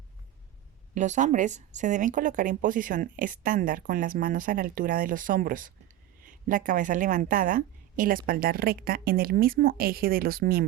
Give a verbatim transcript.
Los hombres se deben colocar en posición estándar con las manos a la altura de los hombros, la cabeza levantada y la espalda recta en el mismo eje de los miembros.